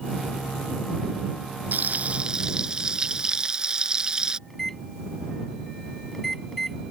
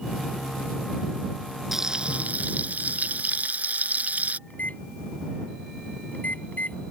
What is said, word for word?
(no speech)